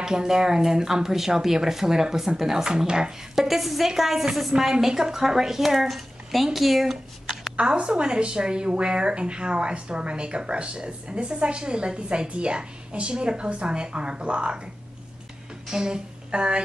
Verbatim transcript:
in there, and then I'm pretty sure I'll be able to fill it up with something else in here. But this is it, guys. This is my makeup cart right here. Thank you. I also wanted to show you where and how I store my makeup brushes. And this is actually Letty's idea, and she made a post on it on our blog. And if uh,